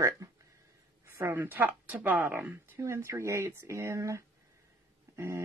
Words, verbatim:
from top to bottom. Two and three eighths in, and